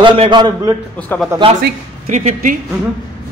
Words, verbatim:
बगल में एक और बुलेट उसका बता क्लासिक थ्री फिफ्टी